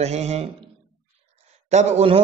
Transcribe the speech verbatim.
रहे हैं। तब उन्होंने